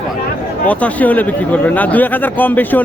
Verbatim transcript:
পঁচাশি হলে বিক্রি করবেন না, দুই এক হাজার কম বেশি